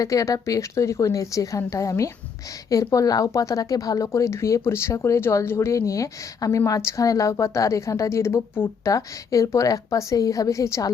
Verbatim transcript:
থেকে একটা পেস্ট তৈরি করে নিয়েছি এখানটায় আমি। এরপর লাউ পাতাটাকে ভালো করে ধুয়ে পরিষ্কার করে জল ঝরিয়ে নিয়ে আমি মাঝখানে লাউ পাতা আর এখানটায় দিয়ে দেবো পুরটা। এরপর এক পাশে এইভাবে সেই চাল